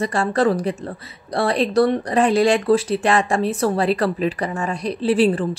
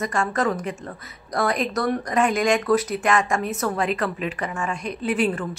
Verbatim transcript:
काम करून घेतलं. एक दोन राहिलेल्या आहेत गोष्टी, त्या आता मी सोमवारी कंप्लीट करणार आहे लिव्हिंग रूमच्या.